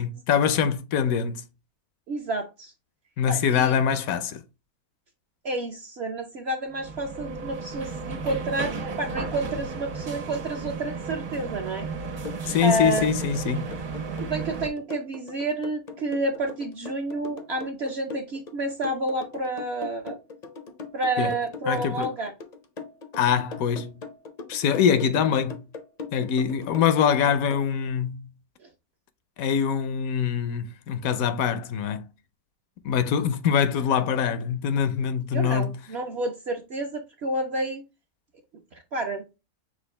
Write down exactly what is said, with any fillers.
Estavas sempre dependente. Exato. Na Pá, cidade é e mais fácil. é isso. Na cidade é mais fácil de uma pessoa se encontrar. Pá, não encontras uma pessoa, encontras outra de certeza, não é? Sim, sim, sim, sim, sim. Se bem que eu tenho que dizer que a partir de junho há muita gente aqui que começa a bolar para, Yeah. para, para Para aqui, o por- Algarve. Ah, pois. Percebo. E aqui também. Aqui, mas o Algarve é um, é um, um caso à parte, não é? Vai tudo, vai tudo lá parar, independentemente do Eu norte. não, não vou de certeza porque eu andei. Repara,